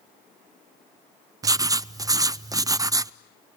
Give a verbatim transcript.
(no speech)